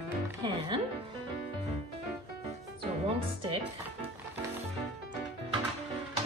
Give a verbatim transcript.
pan, so it won't stick.